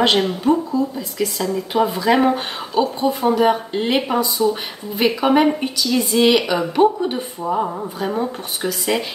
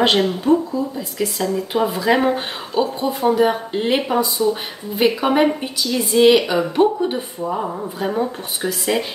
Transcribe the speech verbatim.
J'aime beaucoup parce que ça nettoie vraiment au profondeur les pinceaux. Vous pouvez quand même utiliser euh, beaucoup de fois, hein, vraiment pour ce que c'est.